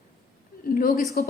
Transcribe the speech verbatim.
लोग इसको